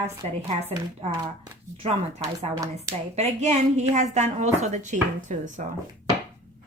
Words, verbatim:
that it hasn't uh, dramatized, I want to say. But again, he has done also the cheating too, so